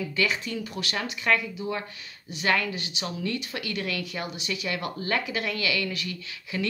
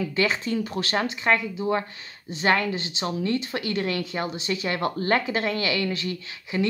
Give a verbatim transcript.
dertien procent krijg ik door zijn. Dus het zal niet voor iedereen gelden. Zit jij wat lekkerder in je energie, geniet